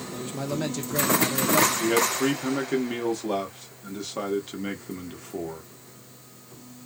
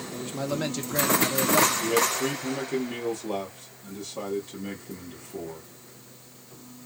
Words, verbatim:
which my lamented grandfather had left. He had three pemmican meals left and decided to make them into four.